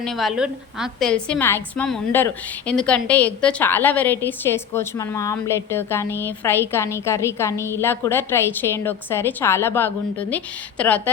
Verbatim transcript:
అనే వాళ్ళు నాకు తెలిసి మ్యాక్సిమం ఉండరు. ఎందుకంటే ఎగ్తో చాలా వెరైటీస్ చేసుకోవచ్చు మనం. ఆమ్లెట్ కానీ, ఫ్రై కానీ, కర్రీ కానీ ఇలా కూడా ట్రై చేయండి ఒకసారి, చాలా బాగుంటుంది. తర్వాత